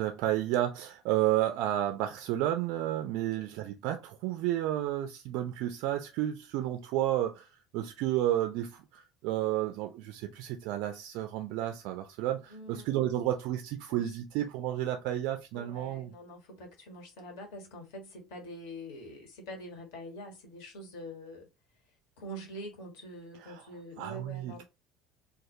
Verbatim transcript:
la paëlla, heu, à Barcelone, heu, mais je l'avais pas trouvée, heu, si bonne que ça. Est-ce que selon toi, heu, est-ce que, heu, des f heu, dans je sais plus, c'était à Las Ramblas à Barcelone. Est-ce que Mmh. dans les endroits touristiques, faut éviter pour manger la paëlla finalement Ouais, ou? non, non, faut pas que tu manges ça là-bas parce qu'en fait, c'est pas des c'est pas des vraies paëllas, c'est des choses, heu, congelées qu'on te qu'on te Ah ouais, ouais, oui! non.